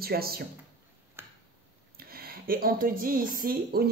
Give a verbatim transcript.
situation. Et on te dit ici, au